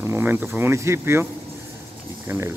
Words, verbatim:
En un momento fue municipio y que en el